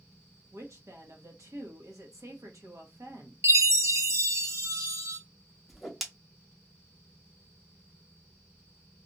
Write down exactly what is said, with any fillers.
Which then of the two is it safer to offend?